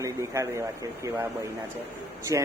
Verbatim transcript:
દેખાડી દેવા કે કેવા બન્યા છે.